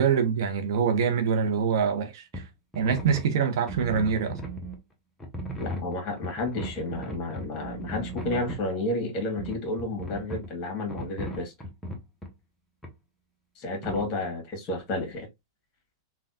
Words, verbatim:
مدرب يعني اللي هو جامد ولا اللي هو وحش. يعني ناس ناس كتيرة ما تعرفش مين رانييري أصلا. لا هو ما ح- ما حدش ما ما ما ما حدش ممكن يعرف رانييري الا لما تيجي تقول له المدرب اللي عمل معجزة بريستون. ساعتها الوضع تحسه يختلف يعني.